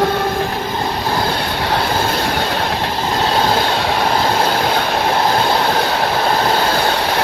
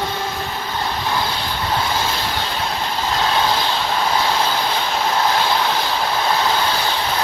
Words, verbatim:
(no speech)